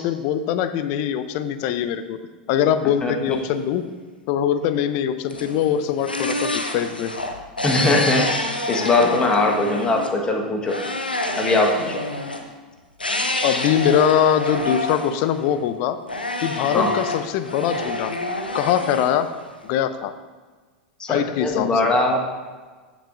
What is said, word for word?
फिर बोलता ना कि नहीं ऑप्शन नहीं चाहिए मेरे को, अगर आप बोलते कि ऑप्शन दूं तो मैं बोलता नहीं नहीं ऑप्शन फिर वो और सवाल थोड़ा सा पूछता है इसमें। इस बार तो मैं हार्ड पूछूंगा आपको, चलो पूछो अभी आप पूछो। अभी मेरा जो दूसरा क्वेश्चन है वो होगा कि भारत का सबसे बड़ा झूला कहाँ फहराया गया था साइट के हिसाब से? बड़ा